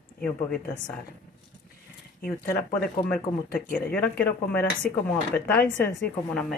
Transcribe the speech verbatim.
y un poquito de sal. Y usted la puede comer como usted quiera. Yo la quiero comer así como appetizer, así como una